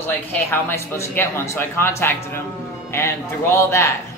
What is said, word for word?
was like, hey, how am I supposed to get one? So I contacted him, and through all that,